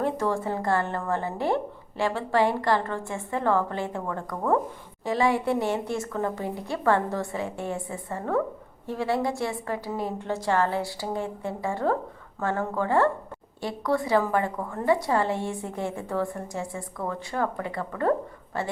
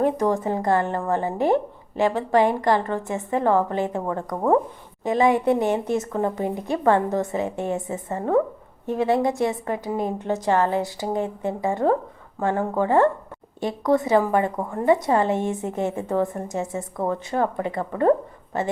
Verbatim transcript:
దోశలను కాలనివ్వాలండి, లేకపోతే పైన కలర్ వచ్చేస్తే లోపలైతే ఉడకవు. ఇలా అయితే నేను తీసుకున్న పిండికి బంద్ దోశలు అయితే వేసేసాను. ఈ విధంగా చేసి పెట్టండి, ఇంట్లో చాలా ఇష్టంగా అయితే తింటారు. మనం కూడా ఎక్కువ శ్రమ పడకుండా చాలా ఈజీగా అయితే దోశలు చేసేసుకోవచ్చు అప్పటికప్పుడు.